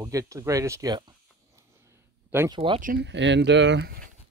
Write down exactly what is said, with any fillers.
We'll get the greatest yet. Thanks for watching, and uh,